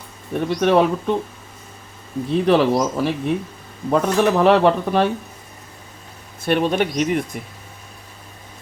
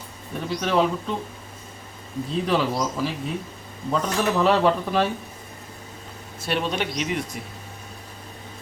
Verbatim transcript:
এর ভিতরে অল্প একটু ঘি দেওয়া লাগবে, অনেক ঘি। বাটার দিলে ভালো হয়, বাটার তো নাই, সের বদলে ঘি দিয়ে দিচ্ছি।